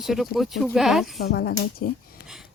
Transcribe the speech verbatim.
ছোট কচু গাছ বাবা লাগাইছে